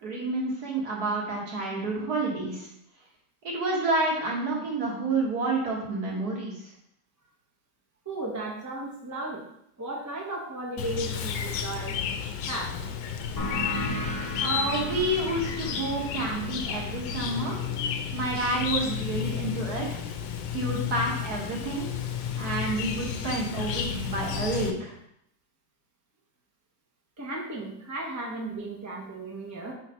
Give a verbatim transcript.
reminiscing about our childhood holidays. It was like unlocking a whole vault of memories. Oh, that sounds lovely. What kind of holidays did you guys have? Uh, we used to go camping every summer. My dad was really into it. He would pack everything and we would spend a week by a lake. Camping. I haven't been camping in a year.